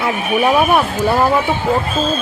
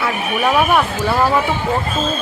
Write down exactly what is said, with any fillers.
আর ভোলা বাবা ভোলা বাবা তো কত